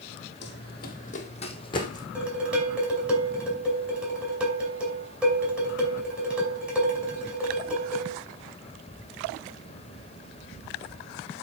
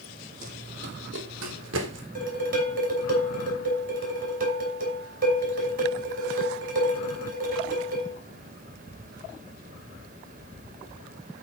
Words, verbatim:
(no speech)